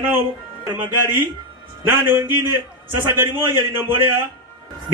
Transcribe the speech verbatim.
nao magari nane wengine. Sasa gari moja lina mbolea